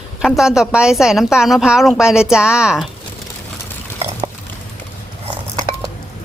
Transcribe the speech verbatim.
ขั้นตอนต่อไปใส่น้ำตาลมะพร้าวลงไปเลยจ้า